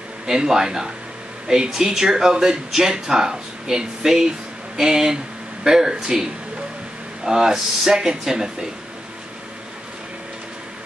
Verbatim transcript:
Enlighna, a teacher of the Gentiles in faith and verity. Uh, Second Timothy